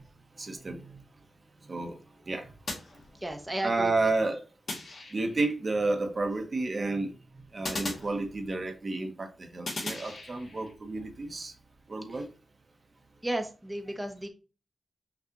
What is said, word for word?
system. So yeah. Yes, I agree. Uh, do you think the, the poverty and uh, inequality directly impact the healthcare outcome of communities worldwide? Yes, they, because they